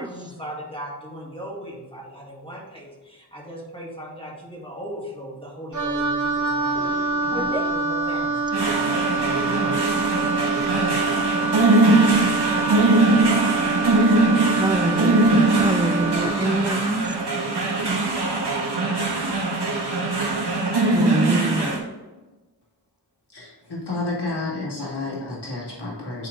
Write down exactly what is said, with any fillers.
Father God, doing your will, Father God, in one place. I just pray, Father God, you give an overflow of the Holy Ghost in Jesus' name. And I thank you for And Father God, as I attach my prayers